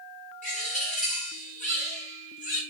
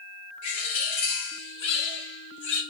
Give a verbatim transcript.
(no speech)